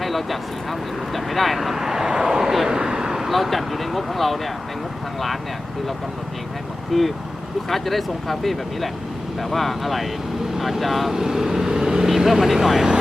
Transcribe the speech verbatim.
ให้เราจัดสี่ห้าหมื่นจัดไม่ได้นะครับถ้าเกิดเราจัดอยู่ในงบของเราเนี่ยในงบทางร้านเนี่ยคือเรากำหนดเองให้หมดคือลูกค้าจะได้ทรงคาเฟ่แบบนี้แหละแต่ว่าอะไรอาจจะมีเพิ่มมานิดหน่อย